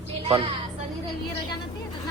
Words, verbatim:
પણ શનિ રવિ રજા નથી તો